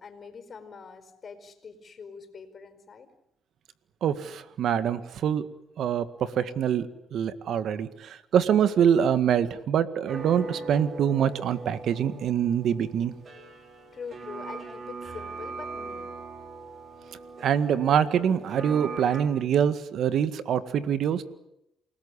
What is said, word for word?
and maybe some uh, stitched tissues paper inside. Oof, madam, full uh, professional l- already. Customers will uh, melt, but uh, don't spend too much on packaging in the beginning. True, true. I'll keep it simple but neat. And marketing, are you planning reels, uh, reels, outfit videos?